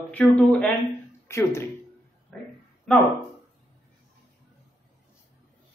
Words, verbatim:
Q two and Q three. Right? Now,